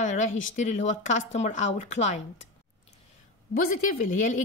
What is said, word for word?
رايح يشتري اللي هو الكاستمر او الكلاينت. بوزيتيف اللي هي